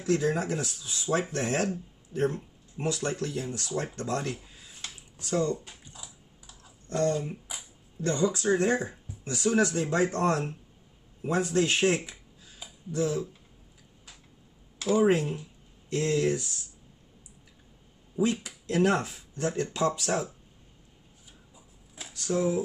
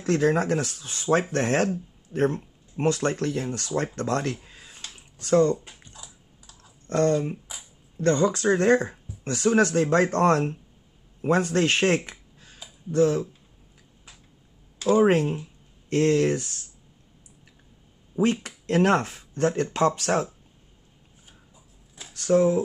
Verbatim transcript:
They're not gonna swipe the head. They're most likely gonna swipe the body. So um, the hooks are there. As soon as they bite on, once they shake, the O-ring is weak enough that it pops out. So